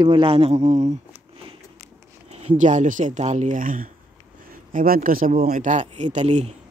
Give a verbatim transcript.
Simula ng Giallo sa Italia. Ewan ko sa buong Ita Italy.